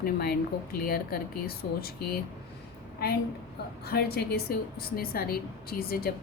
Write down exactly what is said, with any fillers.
अपने माइंड को क्लियर करके सोच के, एंड हर जगह से उसने सारी चीज़ें जब